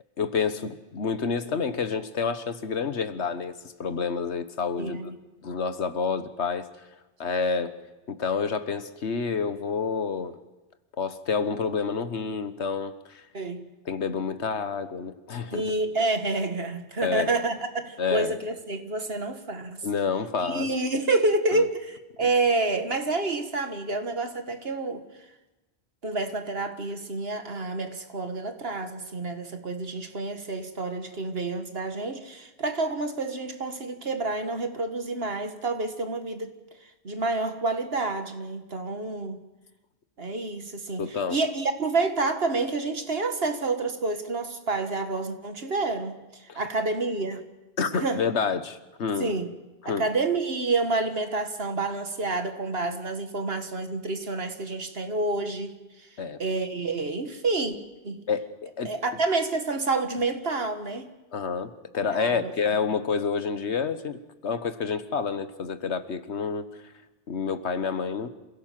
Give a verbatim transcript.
Eu penso muito nisso também, que a gente tem uma chance grande de herdar, né, esses problemas aí de saúde do- É. dos nossos avós e pais. É, então eu já penso que eu vou, posso ter algum problema no rim, então É. tem que beber muita água, né? E é, gata. Coisa que É, eu sei que você não faz. não faço. E é, mas é isso, amiga. É um negócio até que eu converso na terapia, assim, a, a minha psicóloga ela traz, assim, né, dessa coisa de a gente conhecer a história de quem veio antes da gente, para que algumas coisas a gente consiga quebrar e não reproduzir mais, e talvez ter uma vida de maior qualidade, né? Então, é isso, assim. Total. E, e aproveitar também que a gente tem acesso a outras coisas que nossos pais e avós não tiveram. Academia. Verdade. Hum, Sim, hum. academia, uma alimentação balanceada com base nas informações nutricionais que a gente tem hoje. É. É, enfim, É, é, é, até mesmo questão de saúde mental, né? aham. É, tera- é, porque é uma coisa hoje em dia, a gente- é uma coisa que a gente fala, né, de fazer terapia, que não, meu pai e minha mãe não